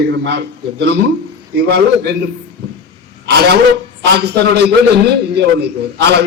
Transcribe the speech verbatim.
యుద్ధము ఇవాళ రెండు ఆడెవరు పాకిస్తాన్ అయిపోయాడు, ఇండియా వాడు అయిపోయాడు. అలా